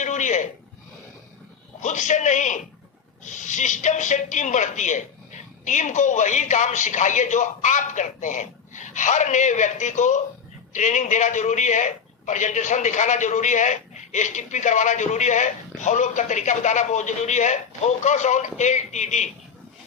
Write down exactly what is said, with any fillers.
जरूरी है, खुद से नहीं, सिस्टम से टीम बढ़ती है। टीम को वही काम सिखाइए जो आप करते हैं। हर नए व्यक्ति को ट्रेनिंग देना जरूरी है, प्रेजेंटेशन दिखाना जरूरी है, एसटीपी करवाना जरूरी है, फॉलोअप का तरीका बताना बहुत जरूरी है। Focus on LTD.